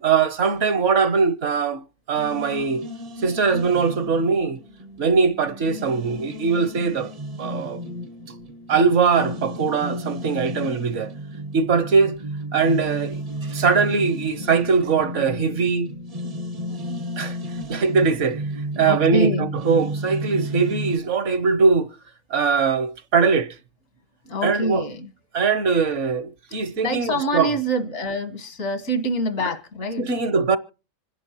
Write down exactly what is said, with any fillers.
Uh, sometime what happened, uh, uh, my sister husband also told me, when he purchase some, he, he will say the uh, alva or pakoda something item will be there. He purchased, and uh, suddenly his cycle got uh, heavy. Like that he said, uh, when he Okay. come to home, cycle is heavy, he's not able to uh, pedal it. And wha- Okay. and uh, he's Like thinking it's someone wrong. is uh, uh, s- uh, sitting in the back, right? Sitting in the back,